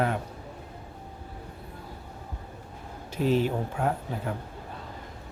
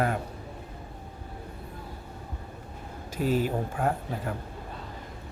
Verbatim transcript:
ที่องค์พระนะครับ